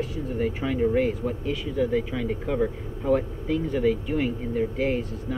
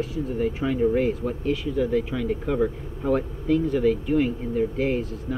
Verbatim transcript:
questions are they trying to raise? What issues are they trying to cover? How what things are they doing in their days is not